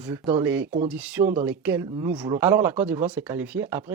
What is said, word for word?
veut, dans les conditions dans lesquelles nous voulons. Alors la Côte d'Ivoire s'est qualifiée après